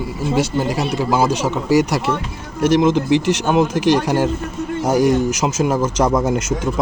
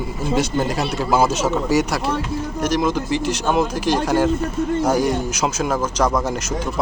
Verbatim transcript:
Investment এখান থেকে বাংলাদেশ সরকার পেয়ে থাকে। এটি মূলত ব্রিটিশ আমল থেকে এখানের এই শমশেরনগর চা বাগানের সূত্রপাত।